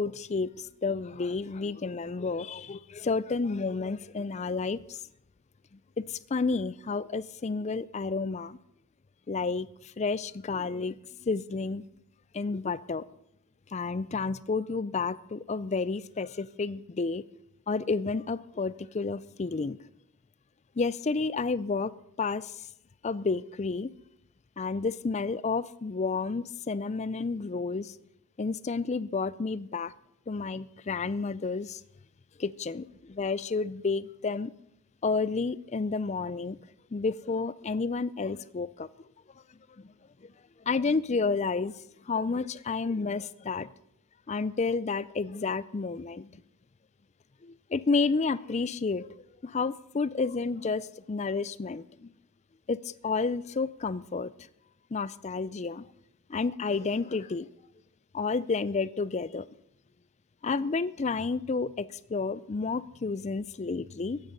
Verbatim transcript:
Food shapes the way we remember certain moments in our lives. It's funny how a single aroma, like fresh garlic sizzling in butter, can transport you back to a very specific day or even a particular feeling. Yesterday, I walked past a bakery and the smell of warm cinnamon rolls instantly brought me back to my grandmother's kitchen where she would bake them early in the morning before anyone else woke up. I didn't realize how much I missed that until that exact moment. It made me appreciate how food isn't just nourishment, it's also comfort, nostalgia, and identity all blended together. I've been trying to explore more cuisines lately,